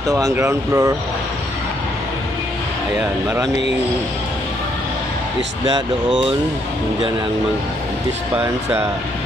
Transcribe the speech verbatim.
Ito ang ground floor. Ayan, maraming isda doon. Nandiyan ang mag-pispan sa